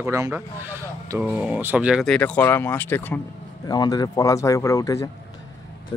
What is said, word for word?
করে আমরা তো সব জায়গাতে এটা করা মাস্ট। এখন আমাদের পলাশ ভাই উপরে উঠেছে।